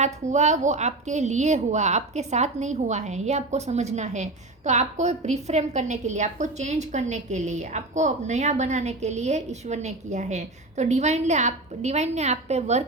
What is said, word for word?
साथ हुआ वो आपके लिए हुआ, आपके साथ नहीं हुआ है, ये आपको समझना है। तो आपको रिफ्रेम करने के लिए, आपको चेंज करने के लिए, आपको नया बनाने के लिए ईश्वर ने किया है। तो डिवाइन ने आप डिवाइन ने आप पे वर्क